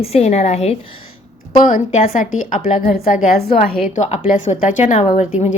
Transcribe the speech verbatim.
पैसे येणार आहेत, पण त्यासाठी आपला घरचा गॅस जो आहे तो आपल्या स्वतःच्या नावावरती म्हणजे